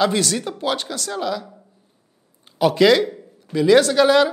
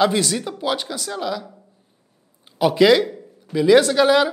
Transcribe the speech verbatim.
a visita pode cancelar. Ok? Beleza, galera?